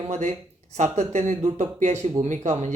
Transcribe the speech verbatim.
मध्ये सातत्याने दुटप्पी अशी भूमिका म्हणजे